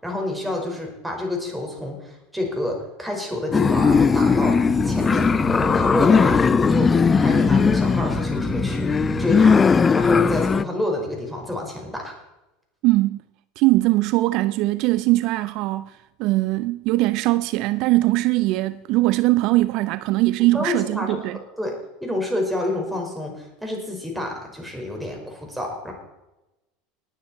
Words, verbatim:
然后你需要就是把这个球从这个开球的地方打到前面，它落的你就开着拿个小号出去这个去追它，然后你再从它落的那个地方再往前打。嗯，听你这么说，我感觉这个兴趣爱好，嗯、呃，有点烧钱，但是同时也如果是跟朋友一块打，可能也是一种社交，对不对？对，一种社交，一种放松，但是自己打就是有点枯燥。